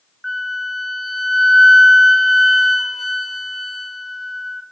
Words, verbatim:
(no speech)